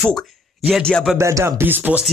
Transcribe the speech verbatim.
Facebook. Ye dia bebeda Beast Post